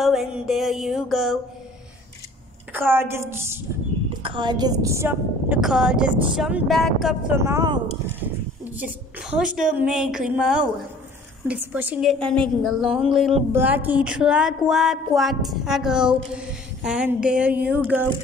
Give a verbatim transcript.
and there you go. The car just, the car just jumped, the car just jumped back up from all. Just pushed the Maclimo. Just pushing it and making a long little blocky track, quack, quack, tackle. And there you go.